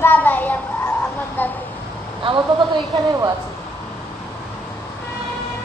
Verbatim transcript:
দাদাই আমার দাদা আমার বাবা তো এখানেও আছে